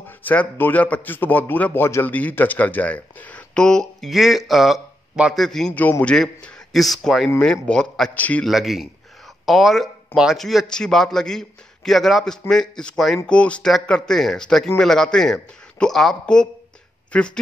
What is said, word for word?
शायद दो हज़ार पच्चीस तो बहुत दूर है, बहुत जल्दी ही टच कर जाए। तो ये बातें थी जो मुझे इस कॉइन में बहुत अच्छी लगी। और पांचवी अच्छी बात लगी कि अगर आप इसमें इस कॉइन को स्टैक करते हैं, स्टैकिंग में लगाते हैं, तो आपको पचास